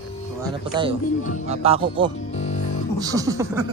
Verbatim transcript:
Ano pa tayo? Mga pako ko.